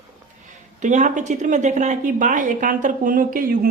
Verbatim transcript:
तो यहाँ पे चित्र में देख रहा है कि बाह्य एकांतर कोणों के युग्म